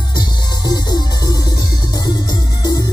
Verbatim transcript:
(no speech)